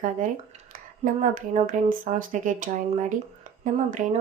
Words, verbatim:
ಬೇಕಾದರೆ ನಮ್ಮ ಬ್ರೈನೋ ಬ್ರೈನ್ ಸಂಸ್ಥೆಗೆ ಜಾಯಿನ್ ಮಾಡಿ. ನಮ್ಮ ಬ್ರೈನೋ